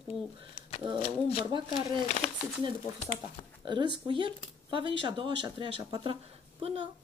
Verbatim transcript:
cu uh, un bărbat care tot se ține după fusta ta. Râzi cu el, va veni și a doua, și a treia, și a patra, până